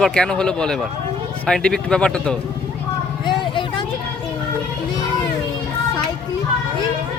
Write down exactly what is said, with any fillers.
কেন হলো বল এবার, সায়েন্টিফিক ব্যাপারটা তো